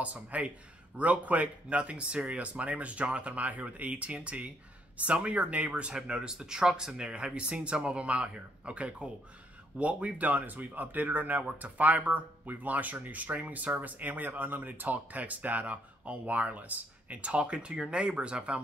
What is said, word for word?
Awesome. Hey, real quick, nothing serious. My name is Jonathan. I'm out here with A T and T. Some of your neighbors have noticed the trucks in there. Have you seen some of them out here? Okay, cool. What we've done is we've updated our network to fiber. We've launched our new streaming service, and we have unlimited talk, text, data on wireless. And talking to your neighbors, I found